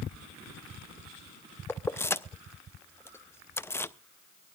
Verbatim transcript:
(no speech)